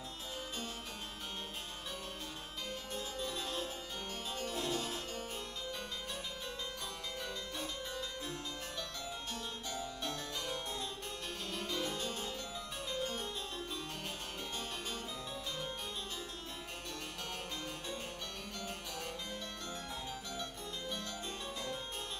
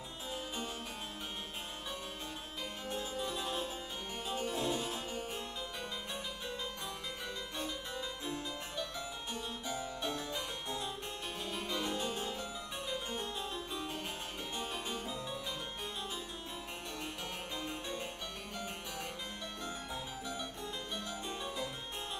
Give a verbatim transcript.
(no speech)